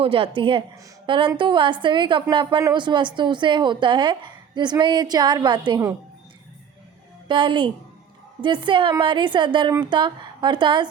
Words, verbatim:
हो जाती है, परंतु वास्तविक अपनापन उस वस्तु से होता है जिसमें ये चार बातें हों। पहली, जिससे हमारी सद्धर्मता अर्थात